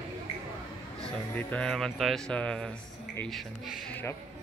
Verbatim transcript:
So, dito na naman tayo sa Asian shop.